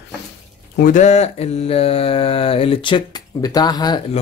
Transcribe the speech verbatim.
وده التشيك بتاعها اللي